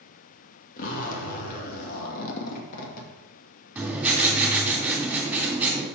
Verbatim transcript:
(no speech)